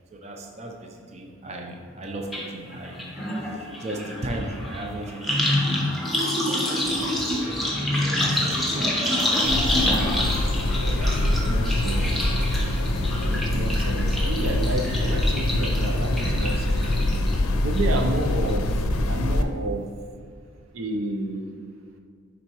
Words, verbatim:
So that's that's basically I I love cooking. Like just the time having yeah, like, like cooking as well. I think because for me, I'm more of I'm more of a